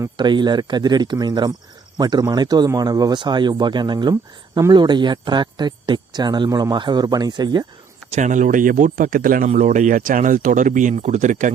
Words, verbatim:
Trailer, கதிரடிக்கும் இயந்திரம் மற்றும் அனைத்து விதமான விவசாய உபகரணங்களும் நம்மளுடைய டிராக்டர் டெக் சேனல் மூலமாக விற்பனை செய்ய சேனலுடைய போட் பக்கத்தில் நம்மளுடைய சேனல் தொடர்பு எண் கொடுத்துருக்காங்க.